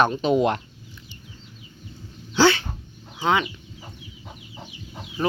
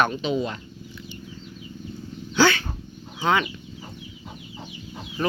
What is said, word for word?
สองตัวเฮ้ยฮอน